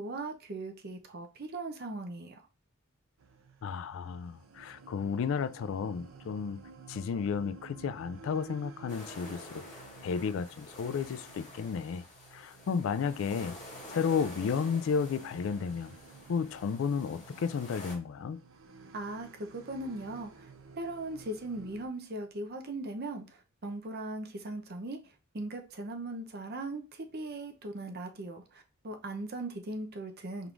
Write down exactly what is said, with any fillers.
와 교육이 더 필요한 상황이에요. 아. 그 우리나라처럼 좀 지진 위험이 크지 않다고 생각하는 지역일수록 대비가 좀 소홀해질 수도 있겠네. 그럼 만약에 새로 위험 지역이 발견되면 그 정보는 어떻게 전달되는 거야? 아, 그 부분은요. 새로운 지진 위험 지역이 확인되면 정부랑 기상청이 긴급 재난 문자랑 티비 또는 라디오, 또 안전 디딤돌 등